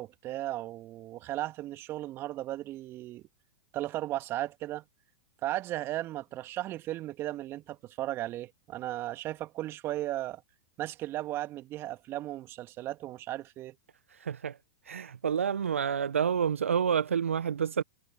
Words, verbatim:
وبتاع، وخلعت من الشغل النهارده بدري تلات أربع ساعات كده. فقعد زهقان، ما ترشح لي فيلم كده من اللي انت بتتفرج عليه؟ انا شايفك كل شوية ماسك اللاب وقاعد مديها افلام ومسلسلات ومش عارف ايه. والله يا عم، ما ده هو مش هو فيلم واحد بس